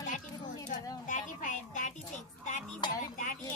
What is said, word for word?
thirty-four, thirty-five, thirty-six, thirty-seven, thirty-eight.